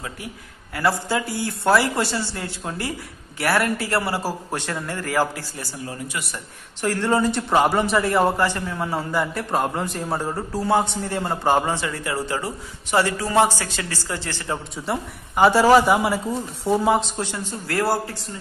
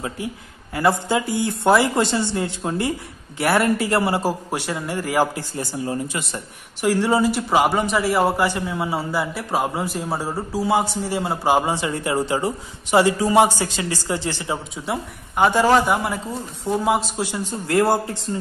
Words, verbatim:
కాబట్టి and of that ఈ five questions నేర్చుకోండి, గ్యారంటీగా మనకు ఒక క్వశ్చన్ అనేది రే ఆప్టిక్స్ లెసన్ లో నుంచి వస్తుంది. సో ఇందులో నుంచి ప్రాబ్లమ్స్ అడిగే అవకాశం ఏమన్నా ఉందా అంటే ప్రాబ్లమ్స్ ఏం అడగడు, టూ మార్క్స్ మీద ఏమైనా ప్రాబ్లమ్స్ అడిగితే అడుగుతాడు. సో అది టూ మార్క్స్ సెక్షన్ డిస్కస్ చేసేటప్పుడు చూద్దాం. ఆ తర్వాత మనకు four marks questions wave optics